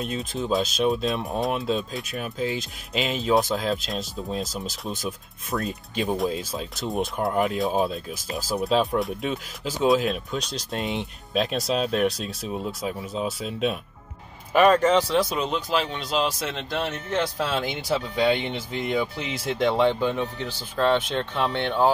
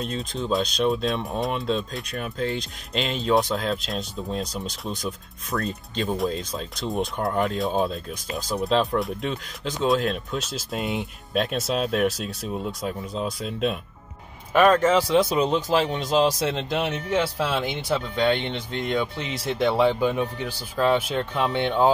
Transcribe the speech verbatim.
YouTube. I show them on the Patreon page, and you also have chances to win some exclusive free giveaways like tools, car audio, all that good stuff. So without further ado, let's go ahead and push this thing back inside there so you can see what it looks like when it's all said and done. Alright guys, so that's what it looks like when it's all said and done. If you guys found any type of value in this video, please hit that like button. Don't forget to subscribe, share, comment, all